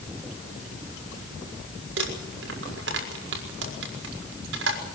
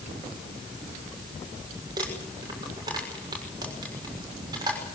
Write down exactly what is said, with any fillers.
(no speech)